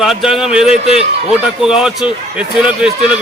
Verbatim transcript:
రాజ్యాంగం ఏదైతే ఓటు హక్కు కావచ్చు, ఎస్సీలకు ఎస్టీలకు